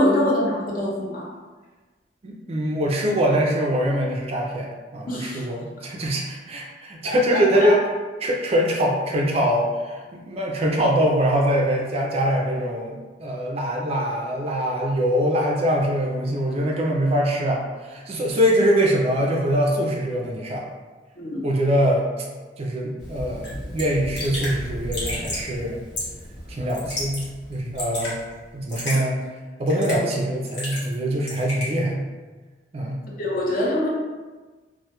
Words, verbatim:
有用过的麻婆豆腐吗？嗯，我吃过，但是我认为那是诈骗啊，不吃过，就就是就就是它就纯纯炒纯炒，那纯炒豆腐，然后在里面加加点那种呃辣辣辣油、辣酱之类的东西，我觉得根本没法吃啊。所所以这是为什么？就回到素食这个问题上，我觉得就是呃，愿意吃素食主义的人还是挺了不起的，就是呃，怎么说呢？我不能了不起这个词，我觉得就是还挺厉害的。嗯，对，我觉得他们